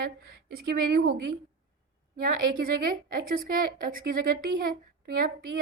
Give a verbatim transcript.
इसकी वैल्यू होगी यहाँ ए की जगह एक्स स्क्वायर, एक्स की जगह टी है तो यहाँ पी